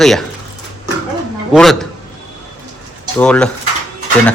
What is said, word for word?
કયા ઉડદ તો